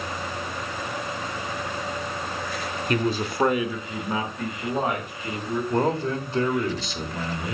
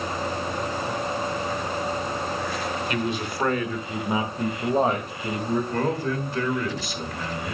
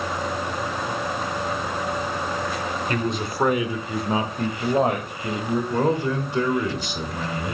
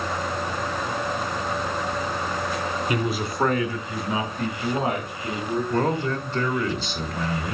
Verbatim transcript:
He was afraid it would not be polite. Well, then there is, said Henry.